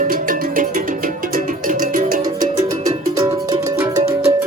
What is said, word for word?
(no speech)